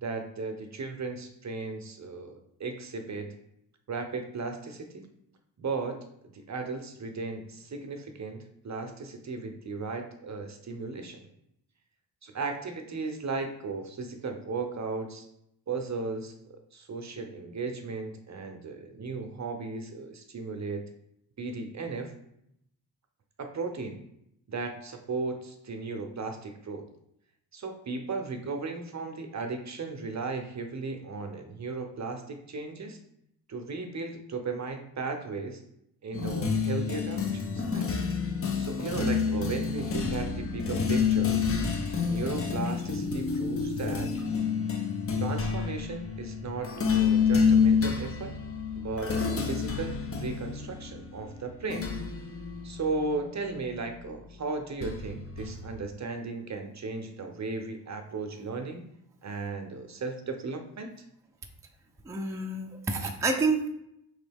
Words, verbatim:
that uh, the children's brains uh, exhibit rapid plasticity, but the adults retain significant plasticity with the right uh, stimulation. So, activities like uh, physical workouts, puzzles, uh, social engagement, and uh, new hobbies uh, stimulate B D N F, a protein that supports the neuroplastic growth. So, people recovering from the addiction rely heavily on neuroplastic changes to rebuild dopamine pathways in uh, healthier directions. So, you know, like uh, when we look at the bigger picture, neuroplasticity proves that transformation is not uh, just a mental effort, but a physical reconstruction of the brain. So tell me, like, uh, how do you think this understanding can change the way we approach learning and self development? Mm, I think